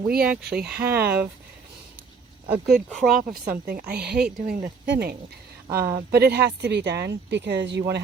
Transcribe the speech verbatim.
we actually have a good crop of something. I hate doing the thinning, uh, but it has to be done because you want to